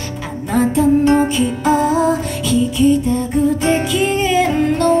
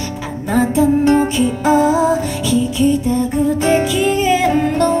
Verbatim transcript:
あなたの気を引きたくて消えんの